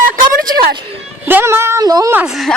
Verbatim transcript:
Ayakkabını çıkar. Benim ayağımda olmaz.